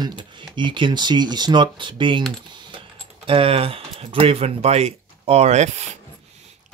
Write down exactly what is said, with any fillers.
You can see it's not being uh, driven by R F.